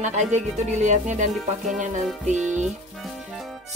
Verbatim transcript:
enak aja gitu dilihatnya dan dipakainya nanti.